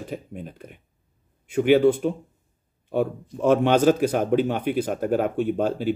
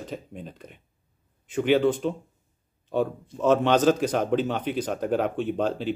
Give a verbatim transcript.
है, मेहनत करें। शुक्रिया दोस्तों, और और माजरत के साथ, बड़ी माफ़ी के साथ, अगर आपको ये बात मेरी